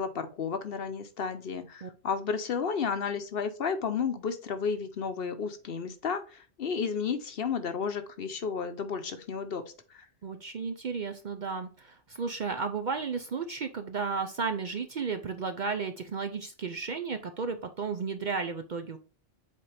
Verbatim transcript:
парковок на ранней стадии. А в Барселоне анализ Wi-Fi помог быстро выявить новые узкие места и изменить схему дорожек еще до больших неудобств. Очень интересно, да. Слушай, а бывали ли случаи, когда сами жители предлагали технологические решения, которые потом внедряли в итоге?